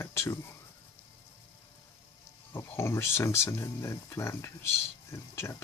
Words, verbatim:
tattoo of Homer Simpson and Ned Flanders in Japanese.